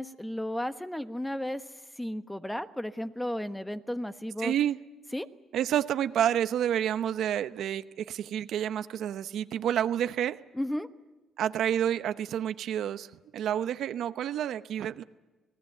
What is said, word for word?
¿Lo hacen alguna vez sin cobrar? Por ejemplo, en eventos masivos, Sí, ¿sí? eso está muy padre, eso deberíamos de de exigir que haya más cosas así, tipo la UDG Ujú. ha traído artistas muy chidos. En la UDG no, ¿cuál es la de aquí?